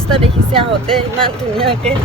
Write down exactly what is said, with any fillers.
tadi kisah hotel nanti